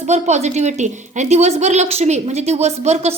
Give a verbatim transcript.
दिवसभर पॉझिटिव्हिटी आणि दिवसभर लक्ष्मी म्हणजे दिवसभर कसं